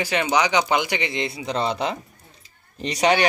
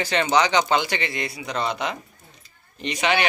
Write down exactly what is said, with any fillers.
బాగా పలచగా చేసిన తర్వాత ఈసారి